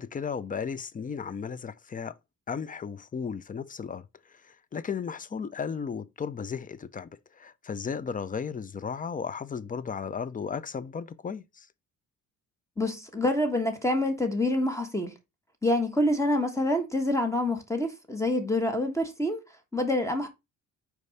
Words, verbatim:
كده وبقى لي سنين عمّال أزرع فيها قمح وفول في نفس الأرض، لكن المحصول قَل والتربة زهقت وتعبت، فإزاي أقدر أغيّر الزراعة وأحافظ برضه على الأرض وأكسب برضه كويس؟ بُص، جرّب إنك تعمل تدوير المحاصيل، يعني كل سنة مثلًا تزرع نوع مختلف زي الذرة أو البرسيم بدل القمح